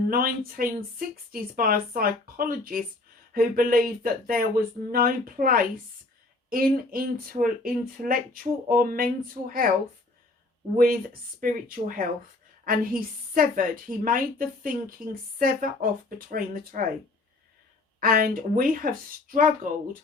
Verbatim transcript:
nineteen sixties by a psychologist who believed that there was no place in intellectual or mental health with spiritual health. And he severed, he made the thinking sever off between the two. And we have struggled